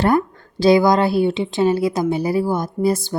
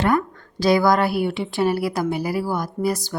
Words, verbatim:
ನಮಸ್ಕಾರ. ಜೈ ವಾರಾಹಿ ಯೂಟ್ಯೂಬ್ ಚಾನೆಲ್ಗೆ ತಮ್ಮೆಲ್ಲರಿಗೂ ಆತ್ಮೀಯ ಸ್ವಾಗತ.